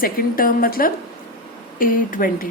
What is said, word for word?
second term मतलब ए twenty